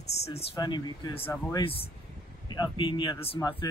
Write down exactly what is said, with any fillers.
It's, it's funny because I've always, I've been here, this is my third